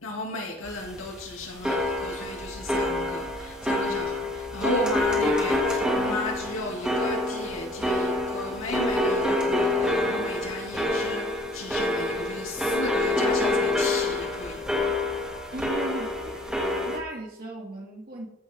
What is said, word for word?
然后每个人都只生了一个，所以就是三个三个小孩。然后我妈那边，我妈只有一个姐姐，一个妹妹，然后每家也是只生了一个，就是四个加起来才七个。嗯，那你说我们过